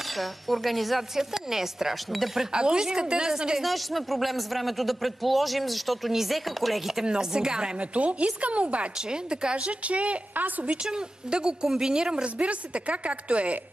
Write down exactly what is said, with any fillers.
организацията не е страшно. Да предположим, днес да сте... нали знаеш, че сме проблем с времето, да предположим, защото ни взеха колегите много Сега, от времето. Искам обаче да кажа, че аз обичам да го комбинирам, разбира се, така както е